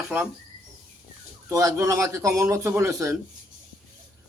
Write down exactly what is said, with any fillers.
আসলাম। তো একজন আমাকে কমেন্ট বক্সে বলেছেন